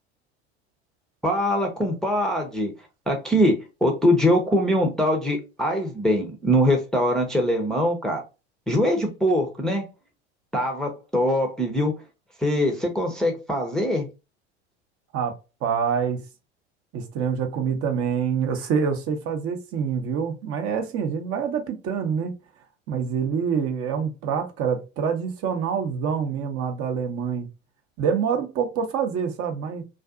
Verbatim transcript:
Fala, compadre. Aqui, outro dia eu comi um tal de Eisbein num restaurante alemão, cara. Joelho de porco, né? Tava top, viu? Você consegue fazer? Rapaz, extremo já comi também. Eu sei, eu sei fazer sim, viu? Mas é assim, a gente vai adaptando, né? Mas ele é um prato, cara, tradicionalzão mesmo lá da Alemanha. Demora um pouco para fazer, sabe? Mas